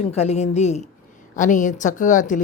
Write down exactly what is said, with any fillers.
కలిగింది అని చక్కగా తెలియ